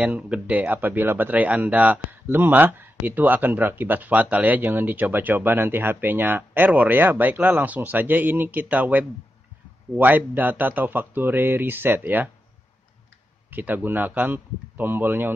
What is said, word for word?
yang gede. Apabila baterai Anda lemah, itu akan berakibat fatal ya. Jangan dicoba-coba, nanti H P-nya error ya. Baiklah, langsung saja ini kita web wipe data atau factory reset ya. Kita gunakan tombolnya